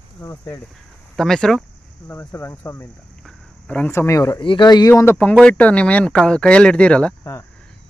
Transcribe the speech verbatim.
ನಮಸ್ತೆ ಹೇಳಿ. ತಮ್ಮ ಹೆಸರು? ನಮ್ಮ ಹೆಸರು ರಂಗಸ್ವಾಮಿ ಅಂತ. ರಂಗಸ್ವಾಮಿ ಅವರು, ಈಗ ಈ ಒಂದು ಪಂಗೋಯಿಟ್ ನೀವೇನು ಕೈಯಲ್ಲಿ ಹಿಡ್ದಿರಲ್ಲ,